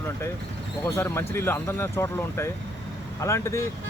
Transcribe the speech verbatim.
ఉంటాయి, ఒక్కోసారి మంచినీళ్ళు అందరిన చోట్ల ఉంటాయి. అలాంటిది